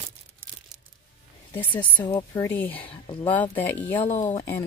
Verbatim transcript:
This is so pretty. I love that yellow and